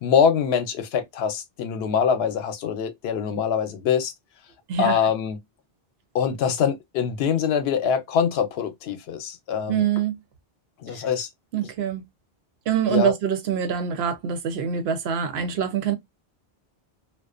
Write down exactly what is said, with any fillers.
Morgenmensch-Effekt hast, den du normalerweise hast oder der der du normalerweise bist, Ja. ähm, und das dann in dem Sinne wieder eher kontraproduktiv ist. Ähm, Mhm. das heißt, ich Okay. Ähm, und ja? was würdest du mir dann raten, dass ich irgendwie besser einschlafen kann?